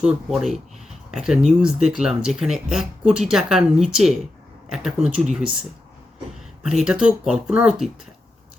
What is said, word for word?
বছর পরে একটা নিউজ দেখলাম যেখানে এক কোটি টাকার নিচে একটা কোনো চুরি হয়েছে। মানে এটা তো কল্পনার অতীত।